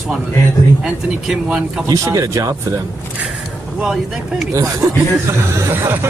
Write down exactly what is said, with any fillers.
One with Anthony. Anthony Kim won a couple of times. You should get a job for them. Well, they pay me quite well.